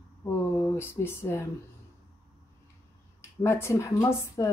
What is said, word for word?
و سميت ماتي محمص